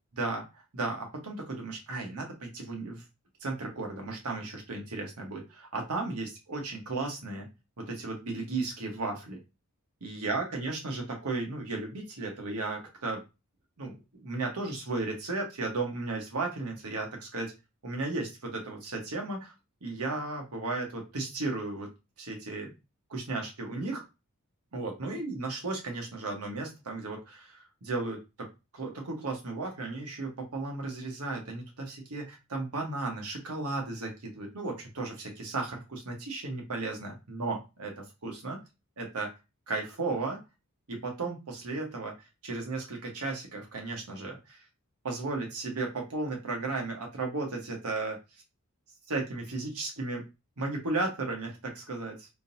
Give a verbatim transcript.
Да, да, а потом такой думаешь: "Ай, надо пойти в уни в центр города, может, там еще что интересное будет". А там есть очень классные вот эти вот бельгийские вафли. И я, конечно же, такой, ну, я любитель этого, я как-то, ну, у меня тоже свой рецепт, я дома, у меня есть вафельница, я, так сказать, у меня есть вот эта вот вся тема, и я, бывает, вот тестирую вот все эти вкусняшки у них. Вот, ну и нашлось, конечно же, одно место, там, где вот делают так кла такую классную вафлю, они еще ее пополам разрезают, они туда всякие там бананы, шоколады закидывают. Ну, в общем, тоже всякий сахар, вкуснотища не полезная, но это вкусно, это кайфово. И потом, после этого, через несколько часиков, конечно же, позволить себе по полной программе отработать это всякими физическими манипуляторами, так сказать.